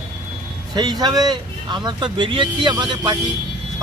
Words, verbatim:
সেই হিসাবে আমরা তো বেরিয়েছি আমাদের পার্টি